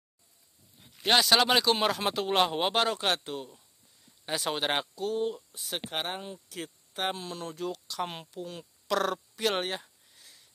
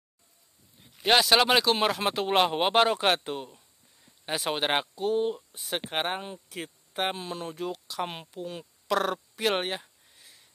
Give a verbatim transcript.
Ya, assalamualaikum warahmatullahi wabarakatuh. Nah, saudaraku, sekarang kita menuju Kampung Perpil ya.